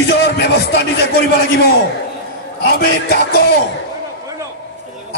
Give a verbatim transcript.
নিজৰ ব্যৱস্থা নিজে কৰিব লাগিব। আমি কাকো